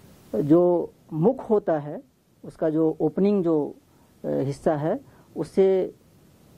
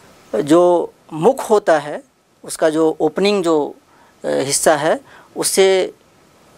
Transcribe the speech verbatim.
जो मुख होता है उसका जो ओपनिंग जो हिस्सा है उससे